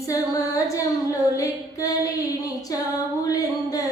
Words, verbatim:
సమాజంలో లెక్కలేని చావులెందరో